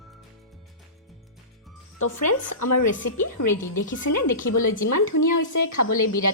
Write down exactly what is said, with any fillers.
তো ফ্রেন্ডস, আমাৰ recipe ready. দেখিছেনে? দেখিবলৈ যিমান ধুনীয়া হৈছে, খাবলৈ বিৰাট